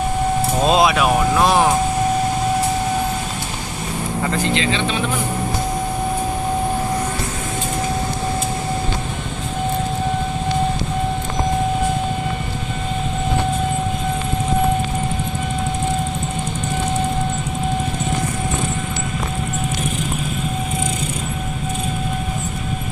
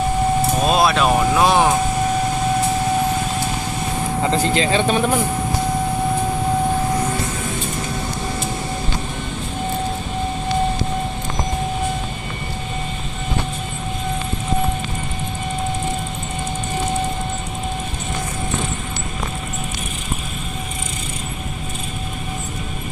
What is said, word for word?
Oh, ada Ono. Ada si J R, teman-teman.